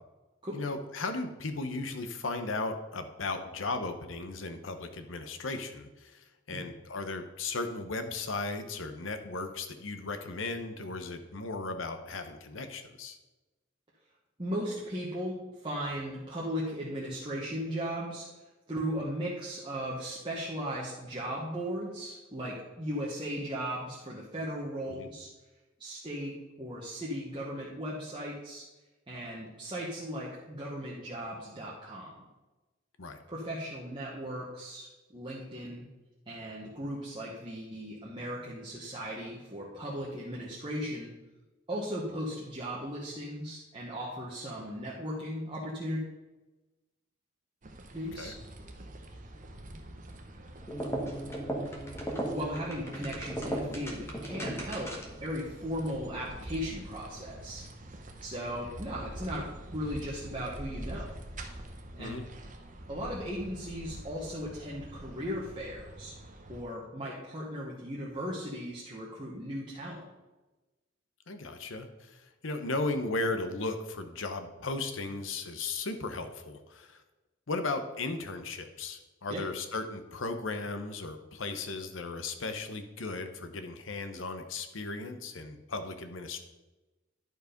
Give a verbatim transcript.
You Cool. know, how do people usually find out about job openings in public administration? And Mm. are there certain websites or networks that you'd recommend, or is it more about having connections? Most people find public administration jobs through a mix of specialized job boards like U S A Jobs for the federal Mhm. roles, state or city government websites, and sites like government jobs dot com. Right. Professional networks, LinkedIn, and groups like the American Society for Public Administration also post job listings and offer some networking Okay. opportunities. While having connections in the field can help a very formal application process. So, no, it's not really just about who you know. And Mhm. a lot of agencies also attend career fairs or might partner with universities to recruit new talent. I gotcha. You know, knowing where to look for job postings is super helpful. What about internships? Are Yeah. there certain programs or places that are especially good for getting hands on experience in public administration?